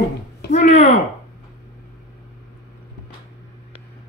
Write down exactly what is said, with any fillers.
For now.